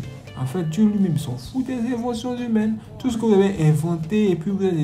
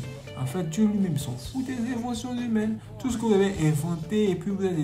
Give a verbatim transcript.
En fait, Dieu lui-même s'en fout des inventions humaines. Tout ce que vous avez inventé et puis vous avez